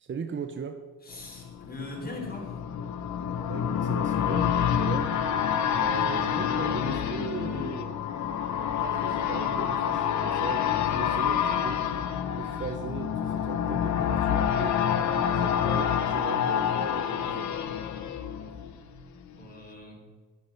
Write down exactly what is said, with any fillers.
Salut, comment tu vas? Euh, bien et toi? Bah, écoute, ça va super. Tout à l'heure, euh, je voulais te demander, est-ce que euh, parfois ça t'arrive de te faire des réflexions un peu, euh, tu vois, pour, euh, gérer un peu tes émotions, et les emplois, gérer un peu tes, Euh,